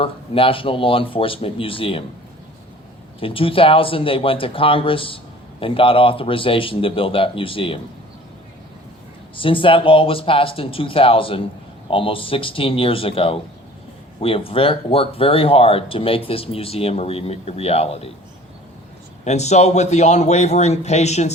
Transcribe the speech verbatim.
National Law Enforcement Museum. In two thousand, they went to Congress and got authorization to build that museum. Since that law was passed in two thousand, almost sixteen years ago, we have ver- worked very hard to make this museum a, re- a reality. And so, with the unwavering patience